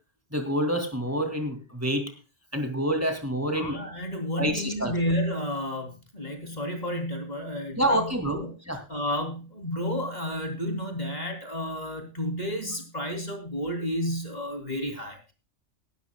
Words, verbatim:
The gold was more in weight, and gold has more in Uh, and one thing prices is also. there, uh, like sorry for inter uh, Yeah, interrupt okay, bro. you, Yeah. uh, bro. Uh, do you know that uh, today's price of gold is uh, very high?